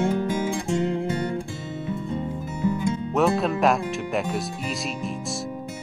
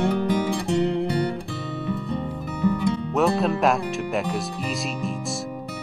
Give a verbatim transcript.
Welcome back to Becca's Easy Eats.